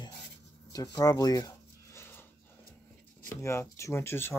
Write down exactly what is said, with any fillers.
They're probably, yeah, two inches high.